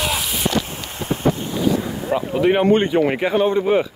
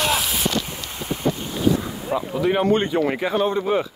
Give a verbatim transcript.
Nou, wat doe je nou moeilijk, jongen? Je krijgt gewoon over de brug.